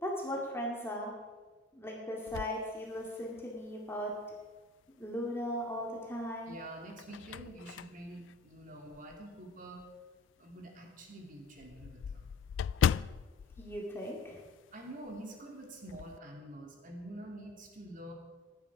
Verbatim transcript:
That's what friends are. Like, besides, you listen to me about Luna all the time. Yeah, next weekend you should bring Luna over. I think Cooper would actually be genuine with her. You think? I know he's good with small animals, and Luna needs to learn.